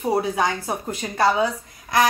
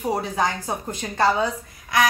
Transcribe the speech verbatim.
four designs of cushion covers, and